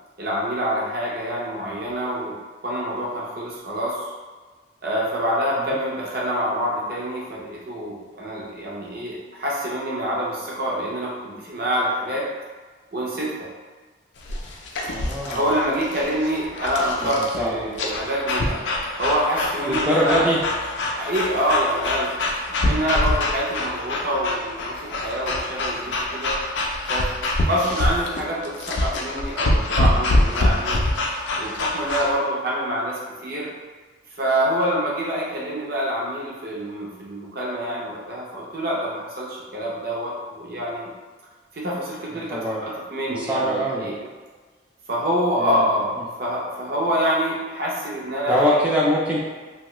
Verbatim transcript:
العميل على حاجة يعني معينة، وكان الموضوع كان خلص خلاص. آآ فبعدها بكام يوم دخلنا مع بعض تاني، فلقيته أنا يعني إيه، حَس منّي من عدم الثقة، لإن أنا كنت متّفق معاه على حاجات ونسيتها. هو لمّا جه يكلمني أنا أنكرت حاجات منها، هو حَس إن الإنكار ده بي حقيقي آه، يعني أنا إن أنا برضه حياتي مضغوطة وظروف الحياة ومشاغل البيت وكده، فغصبٍ عني في حاجات بتسقط منّي أو بتطلع منّي يعني، وبحكم إن أنا برضه باتعامل مع ناس كتير. فهو لمّا جه بقى يكلمني بقى العميل في ال في المكالمة يعني وقتها، فقُلت له: "لأ، ده ما حصلش الكلام دوّة." ويعني في تفاصيل كتير كانت طبعًا سقطت منّي صعبة يعني أوي. إيه، فهو إمم، آه، إمم. ف فهو يعني حَس إن ده أنا هو كده ممكن